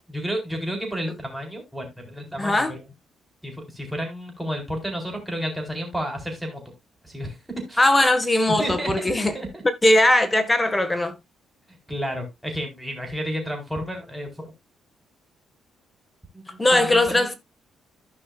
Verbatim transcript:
Yo creo, yo creo que por el tamaño, bueno, depende del tamaño, Ajá. pero si, fu- si fueran como del porte de nosotros, creo que alcanzarían para hacerse moto. Así que, Ah, bueno, sí, moto, porque, porque ya, ya carro creo que no. claro, es que imagínate que Transformer, eh, fu- No, es que los, Transformers son... trans-